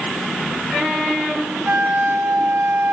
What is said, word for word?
(no speech)